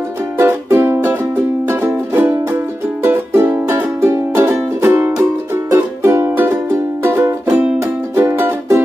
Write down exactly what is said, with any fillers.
(no speech)